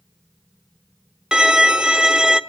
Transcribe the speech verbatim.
(no speech)